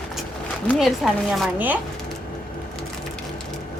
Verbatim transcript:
Ini harus anu nyamannya.